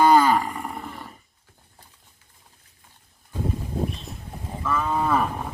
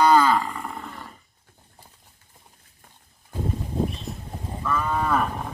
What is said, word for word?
Ah. Ah.